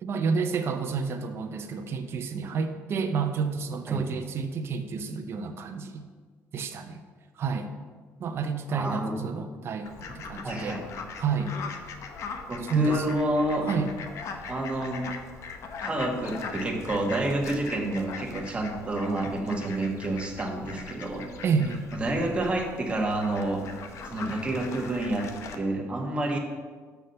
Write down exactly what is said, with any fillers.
で、まあ、よねん生からご存知だと思うんですけど、研究室に入って、まあ、ちょっとその教授について研究するような感じでしたね。はい。まあ、ありきたりな普通の大学って感じで。はい。僕も、はい、あの、科学って結構大学受験とか結構ちゃんと、まあ、もちろん勉強したんですけど、ええ、大学入ってからあのその化学分野ってあんまり